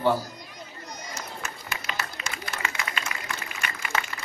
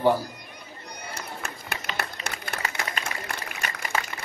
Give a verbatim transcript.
வாங்க.